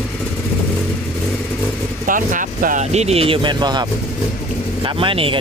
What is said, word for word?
ตอนขับก็ดีๆอยู่แม่นบ่ครับขับมานี่ก็